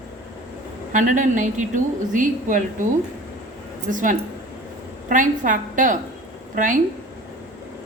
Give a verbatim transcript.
one hundred ninety-two is equal to this one, prime factor, prime